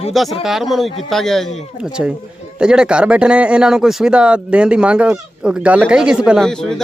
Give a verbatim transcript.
ਮੌਜੂਦਾ ਸਰਕਾਰ ਵੱਲੋਂ ਹੀ ਕੀਤਾ ਗਿਆ ਜੀ। ਅੱਛਾ ਜੀ, ਤੇ ਜਿਹੜੇ ਘਰ ਬੈਠੇ ਨੇ ਇਹਨਾਂ ਨੂੰ ਕੋਈ ਸੁਵਿਧਾ ਦੇਣ ਦੀ ਮੰਗ ਗੱਲ ਕਹੀ ਗਈ ਸੀ ਪਹਿਲਾਂ?